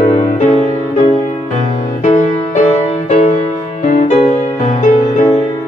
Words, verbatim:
(no speech)